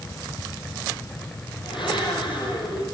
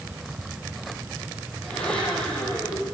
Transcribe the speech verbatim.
(no speech)